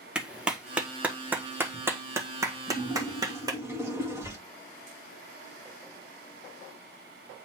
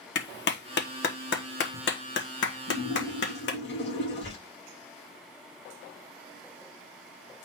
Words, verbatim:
(no speech)